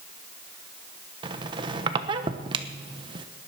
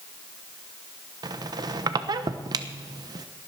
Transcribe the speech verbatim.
(no speech)